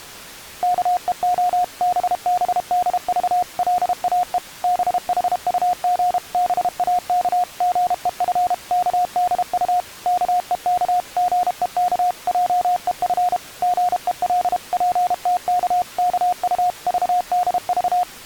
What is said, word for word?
(no speech)